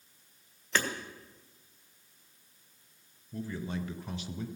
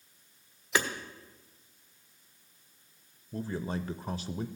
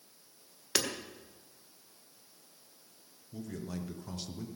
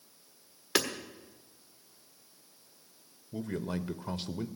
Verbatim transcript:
Move your light across the window.